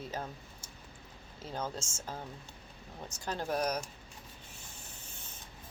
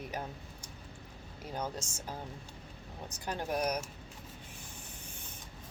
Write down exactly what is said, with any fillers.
um, you know, this, um, oh, it's kind of a,